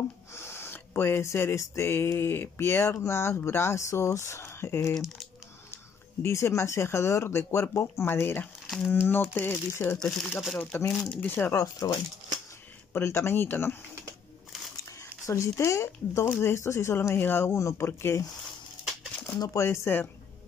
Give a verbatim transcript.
Puede ser este piernas, brazos. Eh, dice masajeador de cuerpo, madera. No te dice específica, pero también dice rostro, bueno, por el tamañito, ¿no? Solicité dos de estos y solo me ha llegado uno, porque no puede ser.